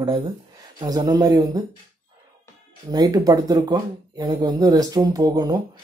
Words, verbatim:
கூடாது. நான் சொன்ன மாதிரி வந்து நைட்டு படுத்திருக்கோம், எனக்கு வந்து ரெஸ்ட் ரூம் போகணும்.